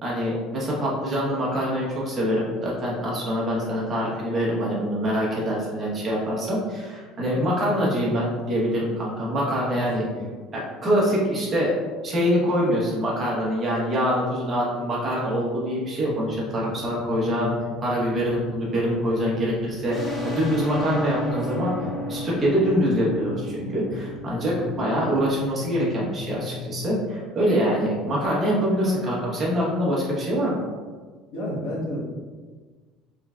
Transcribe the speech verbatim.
Hani mesela patlıcanlı makarnayı çok severim. Zaten az sonra ben sana tarifini veririm. Hani bunu merak edersen yani şey yaparsan. Hani makarnacıyım ben diyebilirim kanka. Makarna yani ya klasik işte şeyini koymuyorsun makarnanın. Yani yağını tuzunu attın makarna oldu diye bir şey yok. Onun için sarımsağı koyacaksın, karabiberini, pul biberini koyacaksın gerekirse. Ya dümdüz makarna yaptığın zaman biz Türkiye'de dümdüz yapıyoruz çünkü. Ancak bayağı uğraşılması gereken bir şey açıkçası. Öyle yani. Makarna yapabilirsin kankam. Senin aklında başka bir şey var mı? Yani ben de